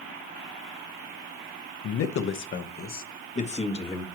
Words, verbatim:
Nicholas felt this, it seemed to him,